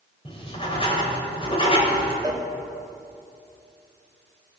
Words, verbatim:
(no speech)